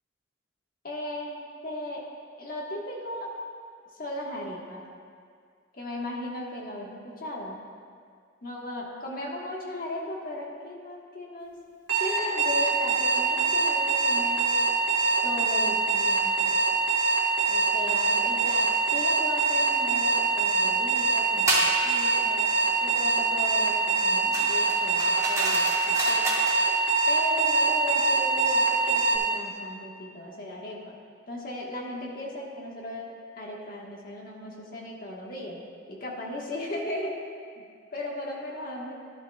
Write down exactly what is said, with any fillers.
Este, lo típico son las arepas, que me imagino que lo habré escuchado. No, bueno, comemos muchas arepas, pero es que no es que no es, sí me gusta, pero no es que lo voy a comer todos los días. O sea, esta, sí lo puedo hacer una arepa con huevita, con quesito, de pronto puedo hacer arepas con mantequilla, con pollo, así. Pero no les voy a hacer el video porque sí cansa un poquito hacer arepa. Entonces la gente piensa que nosotros arepa desayuno, almuerzo, cena y todos los días. Y capaz y sí, pero por lo menos a mí.